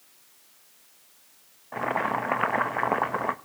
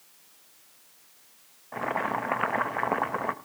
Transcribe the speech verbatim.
(no speech)